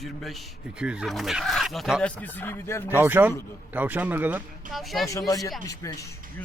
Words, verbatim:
yirmi beş. iki yüz yirmi beş. Zaten Ta eskisi gibi değil. Tavşan? Tavşan ne kadar? Tavşan Tavşanlar yetmiş beş.